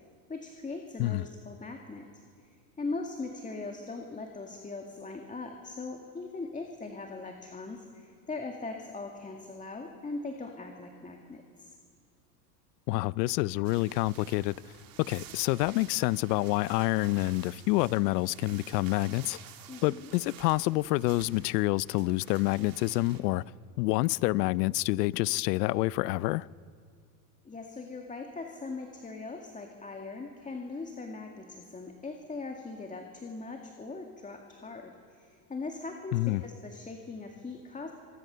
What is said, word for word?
which creates a Hmm. noticeable magnet. And most materials don't let those fields line up, so even if they have electrons, their effects all cancel out and they don't act like magnets. Wow, this is really complicated. Okay, so that makes sense about why iron and a few other metals can become magnets. But Mhm. is it possible for those materials to lose their magnetism, or once they're magnets, do they just stay that way forever? Yes, so you're right that some materials, like iron, can lose their magnetism if they are heated up too much or dropped hard. And this happens Hmm. because the shaking of heat causes